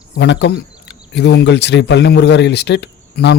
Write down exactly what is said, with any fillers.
வணக்கம், இது உங்கள் ஸ்ரீ பழனி முருகா ரியல் எஸ்டேட். நான்